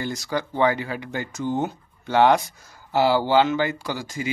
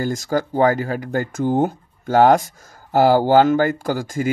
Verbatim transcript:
l square y divided by two plus uh, one by কত three